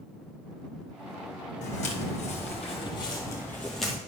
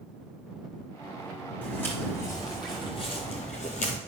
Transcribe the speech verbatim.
(no speech)